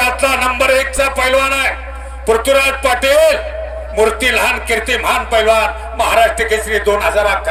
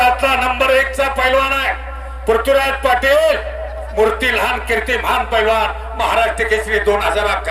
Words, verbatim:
number एक चा पैलवान आहे पृथ्वीराज पाटील, मूर्ती लहान कीर्ती महान पैलवान, महाराष्ट्र केसरी दोन हजार